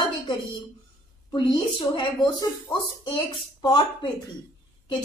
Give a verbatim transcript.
के करीब पुलिस जो है वो सिर्फ उस एक स्पॉट पे थी